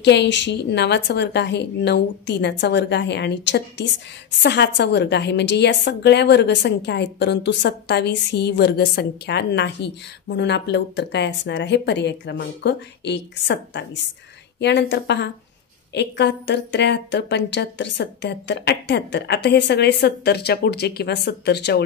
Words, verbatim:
एक्क्याऐंशी नावाचा वर्ग आहे, नऊ तीनाचा वर्ग आहे आणि छत्तीस सहाचा वर्ग आहे. म्हणजे या सगळ्या वर्गसंख्या आहेत, परंतु सत्तावीस ही वर्गसंख्या नाही. म्हणून आपलं उत्तर काय असणार आहे? पर्याय क्रमांक एक सत्तावीस. यानंतर पहा एकाहत्तर, त्र्याहत्तर, पंच्याहत्तर, सत्याहत्तर, अठ्ठ्याहत्तर. आता हे सगळे सत्तरच्या पुढचे किंवा सत्तरच्या